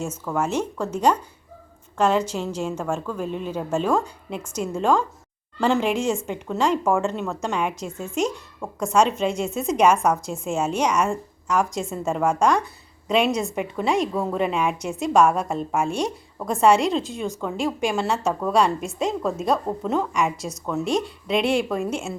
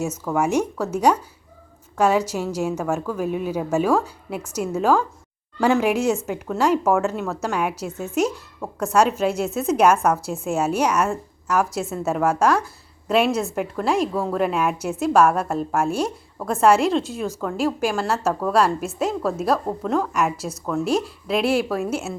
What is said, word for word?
చేసుకోవాలి. కొద్దిగా colour change అయ్యేంత వరకు వెల్లుల్లి రెబ్బలు. నెక్స్ట్ ఇందులో మనం రెడీ చేసి పెట్టుకున్న ఈ పౌడర్ని మొత్తం యాడ్ చేసేసి ఒక్కసారి ఫ్రై చేసేసి గ్యాస్ ఆఫ్ చేసేయాలి. ఆఫ్ చేసిన తర్వాత గ్రైండ్ చేసి పెట్టుకున్న ఈ గోంగూరని యాడ్ చేసి బాగా కలపాలి. ఒకసారి రుచి చూసుకోండి. ఉప్పు ఏమన్నా తక్కువగా అనిపిస్తే ఇంకొద్దిగా ఉప్పును యాడ్ చేసుకోండి. రెడీ అయిపోయింది.